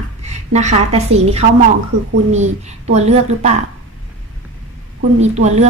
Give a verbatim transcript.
นะคะแต่สิ่งที่เขามองคือคุณมีตัวเลือกหรือเปล่าคุณมีตัวเลือก